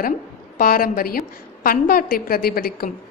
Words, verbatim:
பாரம்பரியம் பண்பாட்டை பிரதிபலிக்கும்